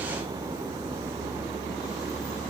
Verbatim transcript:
(no speech)